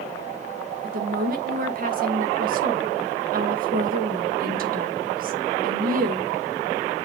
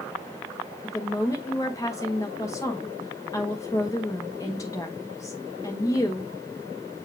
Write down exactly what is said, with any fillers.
The moment you are passing that restorer, I will throw the room into darkness, and you